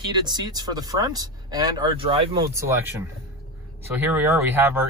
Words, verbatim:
heated seats for the front, and our drive mode selection. So here we are, we have our